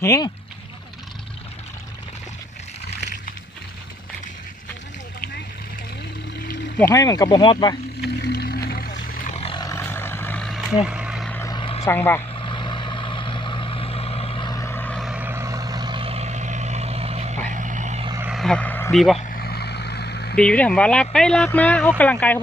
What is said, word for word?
หิงบ่ให้มันกับบ่ฮอดปะนี่สั่งปะไปครับดีปะดีอยู่ที่ผมว่าลากไปลากมาออกกำลังกายครับ